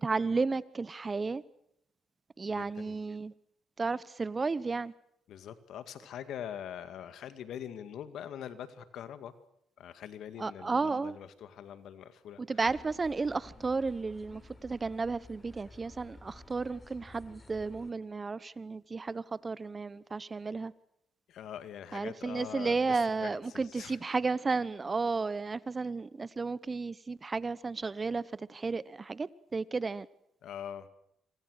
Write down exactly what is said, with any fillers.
تعلمك الحياة، يعني تعرف تسرفايف يعني. بالظبط، ابسط حاجه اخلي بالي ان النور بقى، ما انا اللي بدفع الكهرباء، اخلي بالي اه ان اه اللمبه اللي آه. مفتوحه اللمبه اللي مقفوله. وتبقى عارف مثلا ايه الاخطار اللي المفروض تتجنبها في البيت، يعني في مثلا اخطار ممكن حد مهمل ما يعرفش ان دي حاجة خطر ما ينفعش يعملها. اه يعني عارف حاجات، الناس اللي اه بيست هي ممكن براكتسز. تسيب حاجة مثلا، اه يعني عارف مثلا الناس اللي هو ممكن يسيب حاجة مثلا شغالة فتتحرق، حاجات زي كده يعني. اه